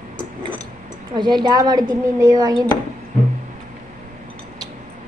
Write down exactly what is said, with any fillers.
പക്ഷേ ഞാൻ അവിടെ തിന്നിന്ന് വാങ്ങിയിട്ട്